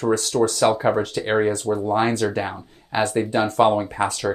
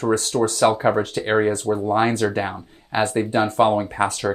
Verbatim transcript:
to restore cell coverage to areas where lines are down, as they've done following past hurricanes.